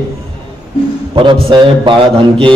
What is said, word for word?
परब साहेब बाळा धानके